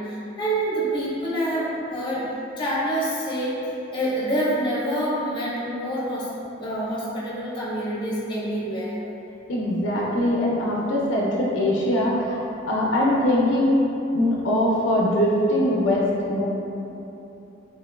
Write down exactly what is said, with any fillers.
And the people I have heard travelers say uh, they have never met more hosp- uh, hospitable communities anywhere. Exactly. And after Central Asia, uh, I'm thinking mm, of uh, drifting west,